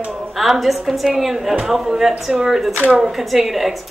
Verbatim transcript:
I'm just continuing, and hopefully that tour, the tour will continue to expand.